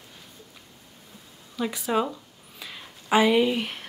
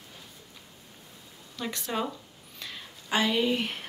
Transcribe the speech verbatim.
like so. I